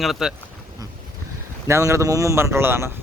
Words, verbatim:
നിങ്ങളടുത്ത് ഞാൻ നിങ്ങളടുത്ത് മുമ്പും പറഞ്ഞിട്ടുള്ളതാണ്,